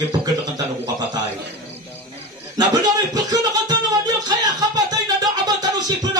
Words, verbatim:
Pagkakanta ng kapatay. Nabi na may pagkakanta ng kaya kapatay na daabatan o si